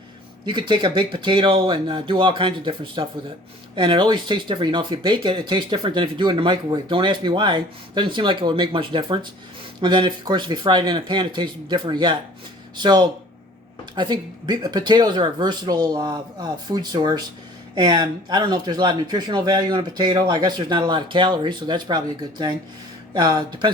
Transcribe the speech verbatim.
You could take a baked potato and uh, do all kinds of different stuff with it. And it always tastes different. You know, if you bake it, it tastes different than if you do it in the microwave. Don't ask me why. It doesn't seem like it would make much difference. And then, if, of course, if you fry it in a pan, it tastes different yet. So I think potatoes are a versatile uh, uh, food source. And I don't know if there's a lot of nutritional value in a potato. I guess there's not a lot of calories, so that's probably a good thing. Uh, depends